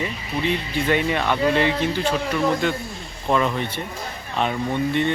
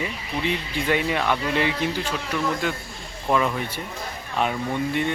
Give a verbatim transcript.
পুরীর ডিজাইনে আদলেই কিন্তু ছোট্টর মধ্যে করা হয়েছে। আর মন্দিরে